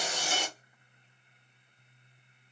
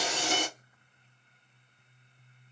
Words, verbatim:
(no speech)